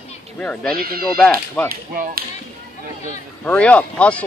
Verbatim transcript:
Come here, and then you can go back. Come on. Well, hurry up, hustle.